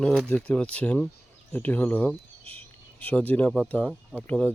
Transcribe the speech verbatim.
আপনারা দেখতে পাচ্ছেন এটি হলো সজিনা পাতা। আপনারা